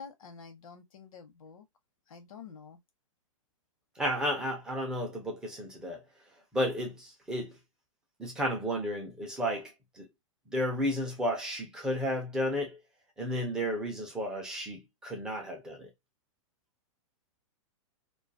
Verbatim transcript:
And I don't think the book. I don't know. I, I I don't know if the book gets into that, but it's it it's kind of wondering. It's like th- there are reasons why she could have done it, and then there are reasons why she could not have done it.